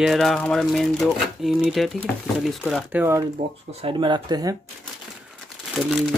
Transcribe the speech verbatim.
ये रहा हमारा मेन जो यूनिट है, ठीक है। तो चलिए इसको रखते हैं और बॉक्स को साइड में रखते हैं। चलिए